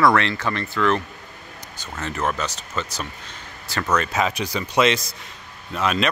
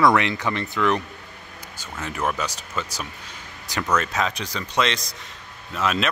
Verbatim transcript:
rain coming through, so we're going to do our best to put some temporary patches in place. Uh, never